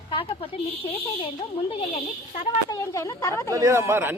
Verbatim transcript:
కాకపోతే మీరు చేసేది ఏందో ముందు చేయండి, తర్వాత ఏం చేయాలో తర్వాత